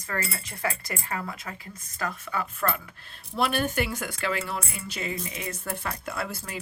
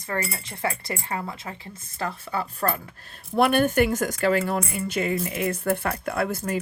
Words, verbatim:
very much affected how much I can stuff up front. One of the things that's going on in June is the fact that I was moving